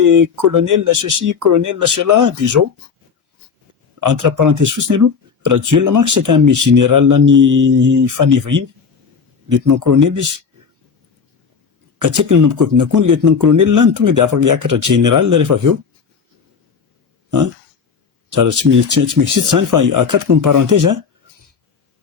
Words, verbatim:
colonel nasosi colonel nasiala de zao entre parenthèse fotsiny aloha raha duel manko c'est un général ny faneva iny lieutenant colonel izy ka tsy haiko nanomboka avy nakoa ny lieutenant colonel ny tonga de afaka hiakatra général rehefa avy eo a tsara tsy tsy misy zany fa akatoko ny parenthèse a